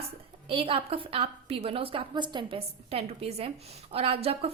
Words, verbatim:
एक आपका आप पी वन है उसका आपके पास टेन पैसे टेन रुपीज़ है और आज जो आपका